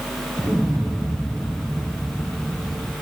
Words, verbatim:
(no speech)